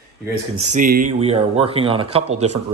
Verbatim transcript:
You guys can see we are working on a couple different